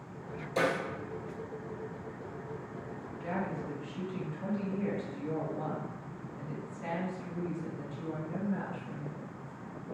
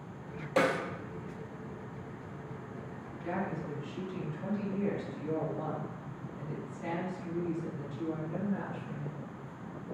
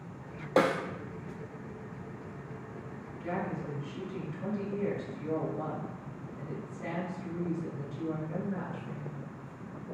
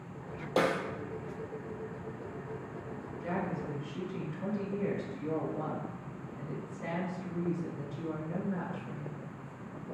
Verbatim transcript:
Jack has been shooting twenty years to your one, and it stands to reason that you are no match for him.